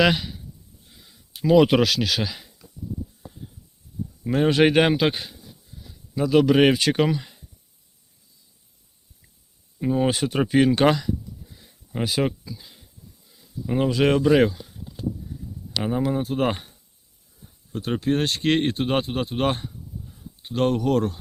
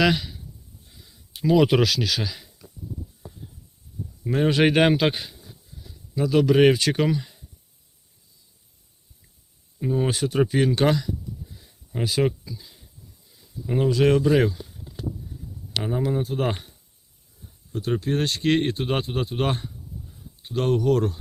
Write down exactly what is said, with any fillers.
моторошніше. Ми вже йдемо так над обривчиком. Ну ось тропінка. Ось воно вже і обрив. А нам воно туди. По тропіночці і туди, туди, туди, туди вгору.